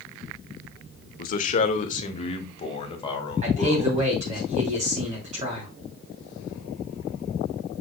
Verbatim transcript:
Was the shadow that seemed to be born of our own I will. paved the way to that hideous scene at the trial.